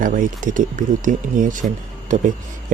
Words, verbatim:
ধারাবাহিক থেকে বিরতি নিয়েছেন, তবে